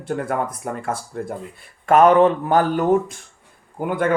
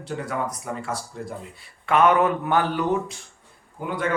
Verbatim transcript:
জন্য জামাত ইসলামী কাজ করে যাবে। কারোর মাল লুট কোনো জায়গায়